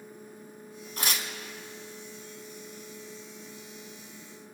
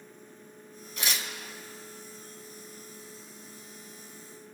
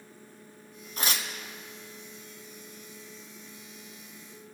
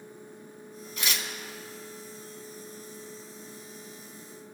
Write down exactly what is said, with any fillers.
(no speech)